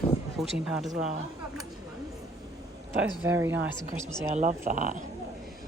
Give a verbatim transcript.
fourteen pounds as well. That is very nice and Christmassy. I love that.